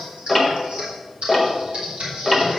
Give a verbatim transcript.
(no speech)